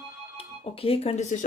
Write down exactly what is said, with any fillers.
Okay, könnte sich